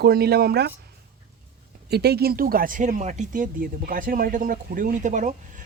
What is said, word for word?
করে নিলাম আমরা। এটাই কিন্তু গাছের মাটিতে দিয়ে দেবো। গাছের মাটিটা তোমরা খুঁড়েও নিতে পারো,